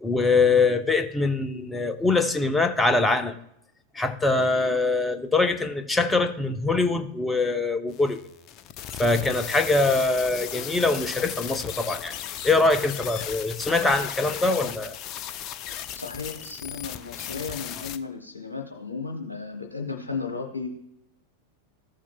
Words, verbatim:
وبقت من اولى السينمات على العالم، حتى لدرجه ان اتشكرت من هوليوود وبوليوود، فكانت حاجه جميله ومشرفه لمصر طبعا. يعني ايه رايك انت بقى؟ سمعت عن الكلام ده ولا؟ صحيح، السينما المصرية من أجمل السينمات عموما، بتقدم فن راقي